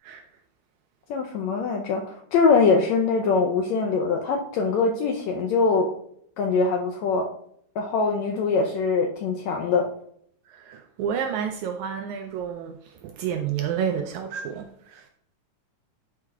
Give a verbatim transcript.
叫什么来着？这个也是那种无限流的，它整个剧情就感觉还不错，然后女主也是挺强的。我也蛮喜欢那种解谜类的小说。